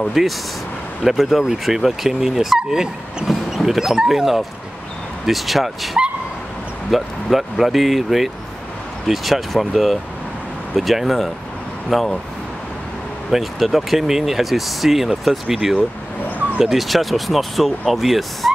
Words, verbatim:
This Labrador Retriever came in yesterday with a complaint of discharge, blood, blood, bloody red discharge from the vagina. Now, when the dog came in, as you see in the first video, the discharge was not so obvious.